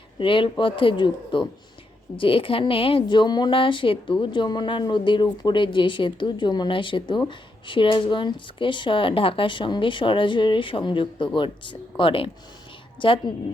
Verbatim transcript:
রেলপথে যুক্ত। যেখানে যমুনা সেতু, যমুনা নদীর উপরে যে সেতু যমুনা সেতু সিরাজগঞ্জকে ঢাকার সঙ্গে সরাসরি সংযুক্ত করছে করে যা